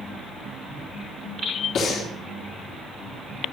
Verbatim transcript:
(no speech)